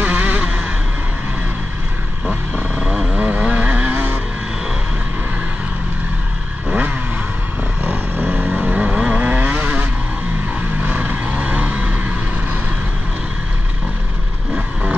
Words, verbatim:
(no speech)